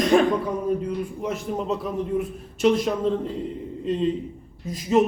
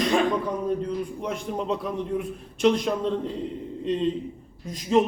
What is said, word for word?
Bakanlığı diyoruz, Ulaştırma Bakanlığı diyoruz, çalışanların e, e, yol